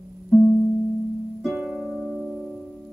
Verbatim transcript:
(no speech)